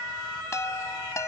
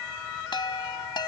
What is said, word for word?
(no speech)